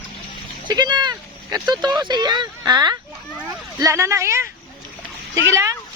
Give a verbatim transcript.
Sige na. Katuto siya. Ha? La na na iya. Sige lang.